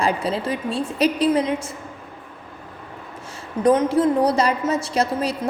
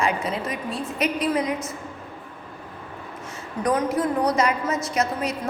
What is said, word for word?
Add करें तो it means eighty minutes. Don't you know that much? क्या तुम्हें इतना